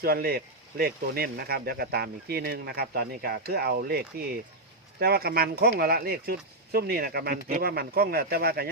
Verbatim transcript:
ส่วนเลขเลขตัวเน้นนะครับเดี๋ยวก็ตามอีกที่หนึ่งนะครับตอนนี้ก็คือเอาเลขที่แต่ว่ากำมันคงแล้วละเลขชุดซุ่มนี่นะกำมันที่ว่ามันคงแล้วแต่ว่าก็